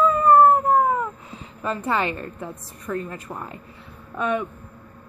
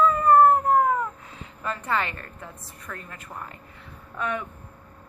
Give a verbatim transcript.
I'm tired. That's pretty much why. Uh,